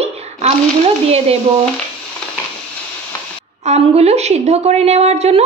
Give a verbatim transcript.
আমগুলো দিয়ে দেব। আমগুলো সিদ্ধ করে নেওয়ার জন্য